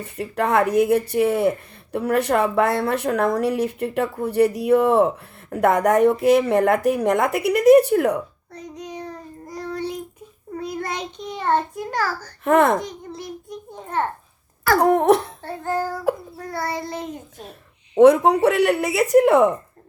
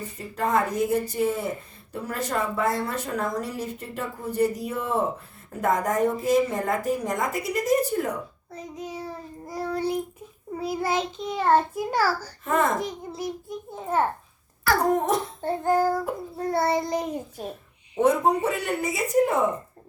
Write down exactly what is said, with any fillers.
লিপস্টিকটা হারিয়ে গেছে, তোমরা সবাই আমার সোনামণি লিপস্টিকটা খুঁজে দিও। দাদাই ওকে মেলাতে মেলাতে কিনে দিয়েছিল। হ্যাঁ ওরকম করে লেগেছিল।